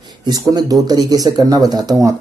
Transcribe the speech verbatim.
इसको मैं दो तरीके से करना बताता हूँ आपको।